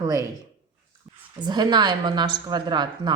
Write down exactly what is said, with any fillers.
клей. Згинаємо наш квадрат на